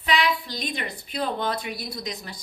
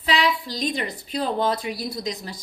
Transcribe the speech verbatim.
five liters pure water into this machine.